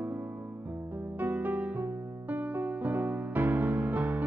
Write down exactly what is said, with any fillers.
(no speech)